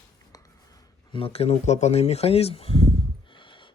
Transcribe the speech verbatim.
Накинув клапанний механізм,